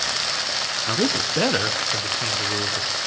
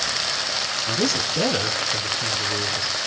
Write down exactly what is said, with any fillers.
Now this is better than the kangaroo.